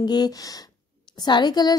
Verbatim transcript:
सारे कलर